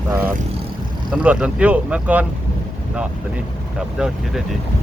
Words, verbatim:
ตำรวจโดนติ้วเมื่อก่อนเนาะตอนนี้ครับเจ้าคิดได้ดี